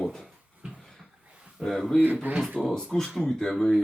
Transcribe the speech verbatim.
От. Ви просто скуштуйте, ви